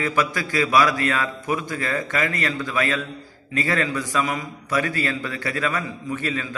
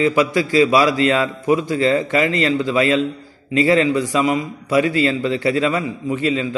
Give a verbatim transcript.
பத்துக்கு பாரதியார் பொறுத்துக கழனி என்பது வயல், நிகர் என்பது சமம், பரிதி என்பது கதிரவன், முகில் என்றார்.